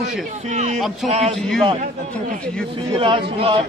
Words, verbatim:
bullshit. I'm talking to you. I'm talking to you.